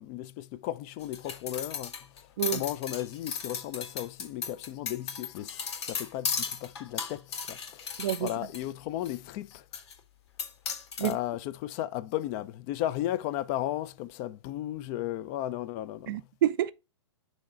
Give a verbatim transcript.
une espèce de cornichon des profondeurs mmh. qu'on mange en Asie et qui ressemble à ça aussi, mais qui est absolument délicieux. Mais ça ne fait pas du tout partie de la tête. Ça. Voilà. Et autrement, les tripes, mmh. euh, je trouve ça abominable. Déjà, rien qu'en apparence, comme ça bouge. Euh... Oh non, non, non, non.